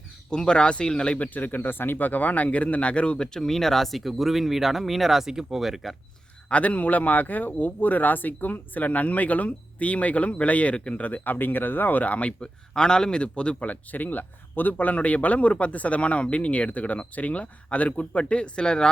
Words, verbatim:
கும்ப ராசியில் நிலை பெற்றிருக்கின்ற சனி பகவான் அங்கிருந்து நகர்வு பெற்று மீன ராசிக்கு, குருவின் வீடான மீன ராசிக்கு போக இருக்கார். அதன் மூலமாக ஒவ்வொரு ராசிக்கும் சில நன்மைகளும் தீமைகளும் விளைய இருக்கின்றது அப்படிங்கிறது தான் ஒரு அமைப்பு. ஆனாலும் இது பொது பலன், சரிங்களா? பொது பலனுடைய பலம் ஒரு பத்து சதமானம் அப்படின்னு நீங்கள் எடுத்துக்கிடணும், சரிங்களா? அதற்குட்பட்டு சில